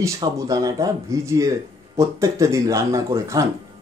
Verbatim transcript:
এই সাবুদানাটা ভিজিয়ে প্রত্যেকটা দিন রান্না করে খান।